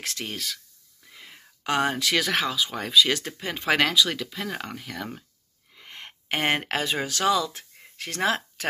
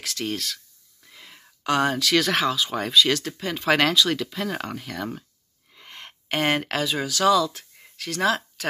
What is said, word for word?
sixties. Uh, and she is a housewife. She is depend financially dependent on him. And as a result, she's not uh,